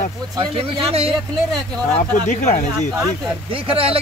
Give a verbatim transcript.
नहीं, देखने रहे कि आपको दिख रहा है ना जी, दिख रहा है।